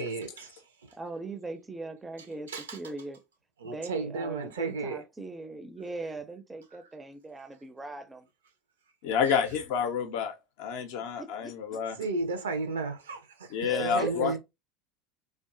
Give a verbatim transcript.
Oh, these A T L crackheads superior. They take them uh, and take it. Top tier. Yeah, they take that thing down and be riding them. Yeah, I got hit by a robot. I ain't trying. I ain't gonna lie. See, that's how you know. Yeah, I was walking.